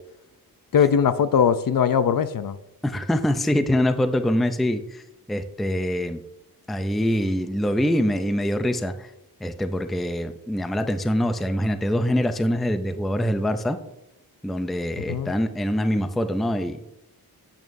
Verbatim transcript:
Creo que tiene una foto siendo bañado por Messi, ¿o no? Sí, tiene una foto con Messi. Este, ahí lo vi y me, y me dio risa. Este, porque me llama la atención, ¿no? O sea, imagínate dos generaciones de, de jugadores del Barça donde Ujú. están en una misma foto, ¿no? Y,